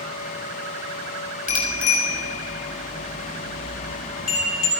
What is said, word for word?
(no speech)